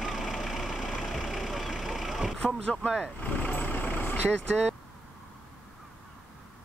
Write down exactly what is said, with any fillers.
Thumbs up, mate. Cheers, dude.